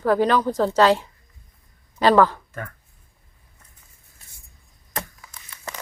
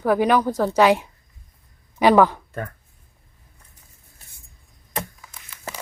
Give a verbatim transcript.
เผื่อพี่น้องเพิ่นสนใจแม่นบ่จ้ะ